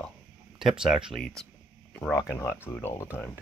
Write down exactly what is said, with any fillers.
Tips actually eats rockin' hot food all the time.